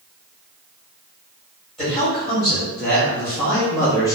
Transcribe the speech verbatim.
Then how comes it that the five mothers